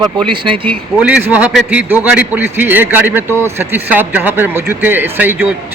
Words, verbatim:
पर पुलिस नहीं थी, पुलिस वहाँ पे थी, दो गाड़ी पुलिस थी। एक गाड़ी में तो सतीश साहब जहाँ पर मौजूद थे, एसआई जो